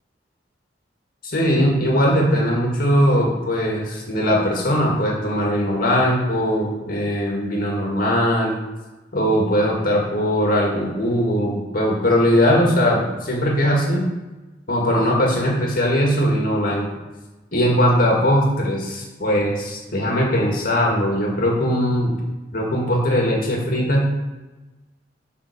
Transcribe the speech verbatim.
Sí, igual depende mucho, pues, de la persona. Puedes tomar vino blanco, eh, vino normal, o puedes optar por algún jugo. Pero, pero lo ideal, o sea, siempre que es así, como para una ocasión especial y eso, vino blanco. Y en cuanto a postres, pues, déjame pensarlo. Yo creo que un, creo que un postre de leche frita